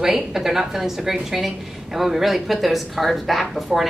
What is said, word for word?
weight, but they're not feeling so great in training. And when we really put those carbs back before and